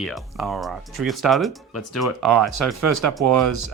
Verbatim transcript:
here. All right, should we get started? Let's do it. All right, so first up was